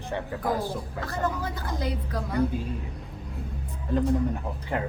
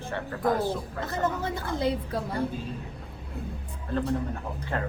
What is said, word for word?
Siyempre, para Go. super Akala ko nga naka-live ka, ma. Hindi. Alam mo naman ako, Carol.